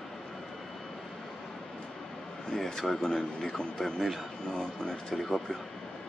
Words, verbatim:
Y estuve con el Nikon P mil, no con el telescopio.